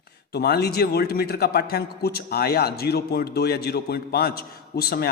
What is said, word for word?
तो मान लीजिए वोल्ट मीटर का पाठ्यांक कुछ आया जीरो पॉइंट दो या जीरो पॉइंट पाँच, उस समय